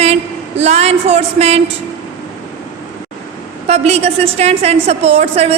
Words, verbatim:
law enforcement, public assistance and support services.